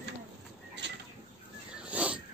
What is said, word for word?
(no speech)